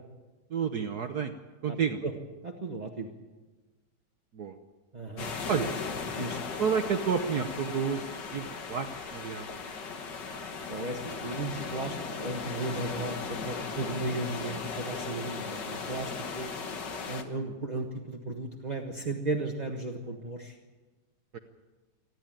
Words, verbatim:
Tudo em ordem. Está Contigo? tudo está tudo ótimo. Boa. Aham. Olha, diz, qual é que é a tua opinião sobre o uso excessivo de plástico no dia a dia? Então, é assim, os plásticos é um problema para todos os dias, nunca vai ser útil. O plástico é um, é um, é um tipo de produto que leva centenas de anos a decompor-se Pois.